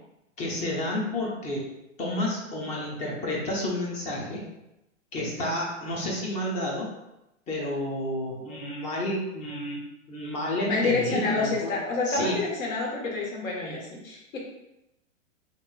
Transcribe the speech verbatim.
que se dan porque tomas o malinterpretas un mensaje que está, no sé si mal dado, pero mal, mal, mal direccionado sí está. O sea, está sí. mal direccionado porque te dicen, bueno, y así.